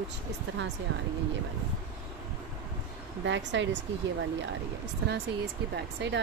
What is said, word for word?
कुछ इस तरह से आ रही है, ये वाली बैक साइड इसकी ये वाली आ रही है। इस तरह से ये इसकी बैक साइड आ